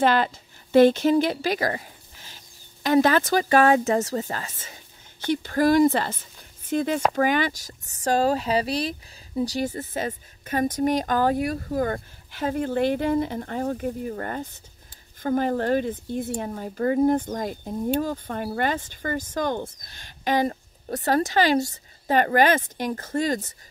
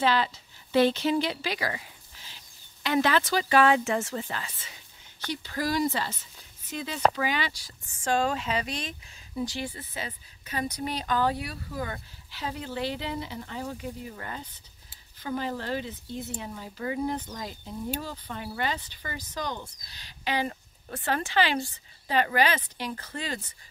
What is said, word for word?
that they can get bigger. And that's what God does with us. He prunes us. See this branch? It's so heavy. And Jesus says, come to me, all you who are heavy laden, and I will give you rest. For my load is easy and my burden is light, and you will find rest for souls. And sometimes that rest includes